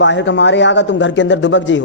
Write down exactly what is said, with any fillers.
बाहर कमा रहे आगा तुम घर के अंदर दुबक जी हो।